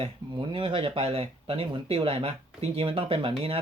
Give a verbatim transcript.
หมุนนี่ไม่ค่อยจะไปเลยตอนนี้หมุนติ้วอะไรไหมจริงๆมันต้องเป็นแบบนี้นะ